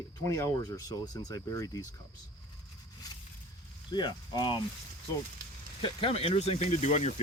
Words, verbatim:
twenty hours or so since I buried these cups. So yeah, um, so kind of interesting thing to do on your field.